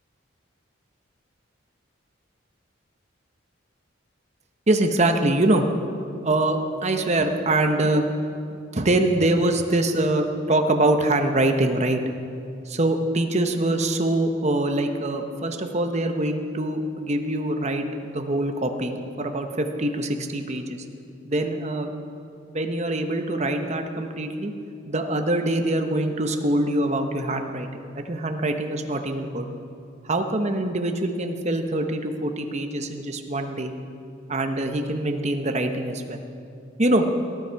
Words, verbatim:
Yes, exactly. You know, uh, I swear. And uh, then there was this uh, talk about handwriting, right? So teachers were so uh, like, uh, first of all, they are going to give you write the whole copy for about fifty to sixty pages. Then, uh, when you are able to write that completely, the other day they are going to scold you about your handwriting, that your handwriting is not even good. How come an individual can fill thirty to forty pages in just one day, and uh, he can maintain the writing as well? You know,